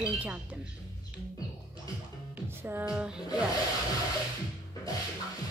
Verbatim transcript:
didn't count them. So yeah.